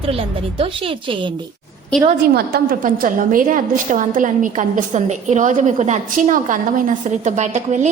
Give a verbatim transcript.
మిత్రులందరితో share చేయండి. ఈ రోజు ఈ మొత్తం ప్రపంచంలో మీరే అదృష్టవంతులని మీకు అనిపిస్తుంది. ఈ రోజు మీకు నచ్చిన ఒక అందమైన స్త్రీతో బయటకు వెళ్ళి